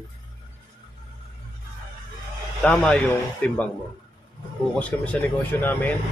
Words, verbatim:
tama yung timbang mo. Focus kami sa negosyo namin.